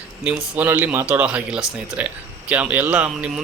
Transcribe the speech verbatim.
ನೀವು ಫೋನಲ್ಲಿ ಮಾತಾಡೋ ಹಾಗಿಲ್ಲ ಸ್ನೇಹಿತರೆ. ಕ್ಯಾಮ್ ಎಲ್ಲ ನಿಮ್ಮ